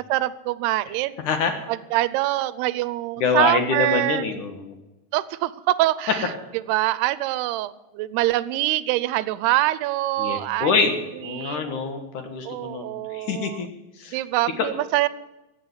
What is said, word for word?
Masarap kumain 'pag ano, ngayong Gawain din naman yun, summer. eh, oo. Totoo, 'di ba, ano, malamig ganyan halo-halo, Yes. Uy, ice oo nga cream. 'no, parang gusto ko na, ano, eh. Oo, 'di ba Ikaw masarap